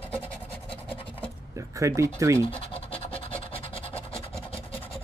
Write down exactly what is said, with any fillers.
There could be three.